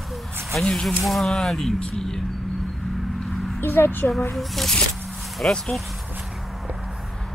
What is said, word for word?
Они же маленькие. И зачем они так? Растут.